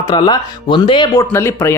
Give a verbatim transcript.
ಮಾತ್ರ ಅಲ್ಲ, ಒಂದೇ ಬೋಟ್ನಲ್ಲಿ ಪ್ರಯಾಣ